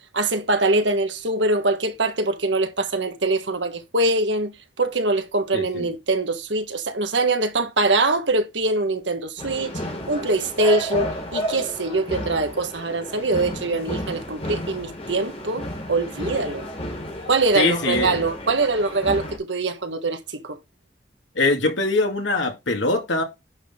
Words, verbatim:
hacen pataleta en el súper o en cualquier parte porque no les pasan el teléfono para que jueguen, porque no les compran Sí, el sí. Nintendo Switch, o sea, no saben ni dónde están parados, pero piden un Nintendo Switch, un PlayStation y qué sé yo qué otra de cosas habrán salido. De hecho, yo a mi hija les compré en mis tiempos, olvídalo. ¿Cuáles eran Sí, los sí. regalos? ¿Cuáles eran los regalos que tú pedías cuando tú eras chico? Eh, yo pedía una pelota